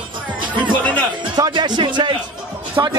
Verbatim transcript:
We pulling up. Talk that shit, Chase. Talk that